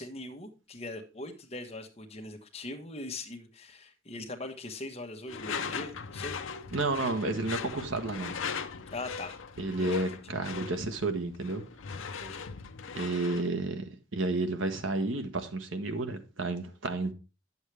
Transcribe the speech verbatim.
C N U, que é oito, dez horas por dia no executivo, e, e, e ele trabalha o quê? seis horas hoje no dia? Não sei. Não, não, mas ele não é concursado lá não. Ah, tá. Ele é cargo de assessoria, entendeu? E, e aí ele vai sair, ele passou no C N U, né? Tá indo, tá indo